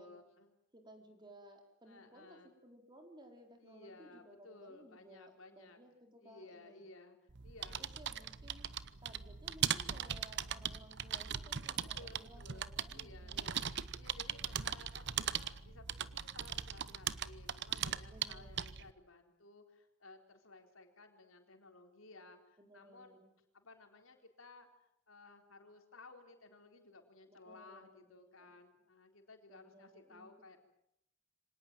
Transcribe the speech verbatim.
Kita juga penipuan Heeh. kasus penipuan dari Iya, teknologi juga betul, kadang-kadang banyak juga banyak. banyak gitu, Kak, Iya iya iya. iya. Iya. Itu sih mungkin targetnya mungkin kayak orang-orang tua juga sih yang Betul Kakak bilang betul. ya kan, Iya iya. kayak Iya, jadi masyarakat kita di satu sisi sangat berhati-hati, memang banyak hal yang bener, bisa dibantu, eee, terselesaikan dengan teknologi ya. Namun, bener, apa namanya, kita, eee, harus tahu nih teknologi juga punya celah bener, gitu kan. Nah, kita juga harus bener, ngasih tahu iya. kayak